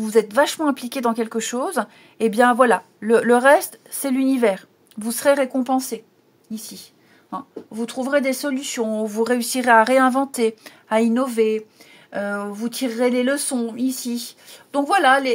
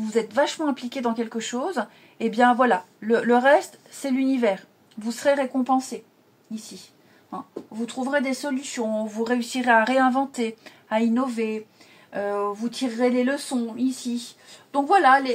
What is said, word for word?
vous êtes vachement impliqué dans quelque chose, et bien voilà, le, le reste, c'est l'univers. Vous serez récompensé, ici. Hein. Vous trouverez des solutions, vous réussirez à réinventer, à innover, euh, vous tirerez les leçons, ici. Donc voilà, les